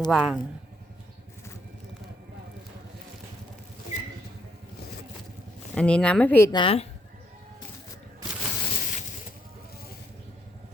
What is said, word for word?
วางอันนี้นะไม่ผิดนะ